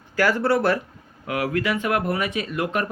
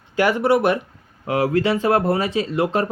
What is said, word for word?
त्याचबरोबर विधानसभा भवनाचे लोकार्पण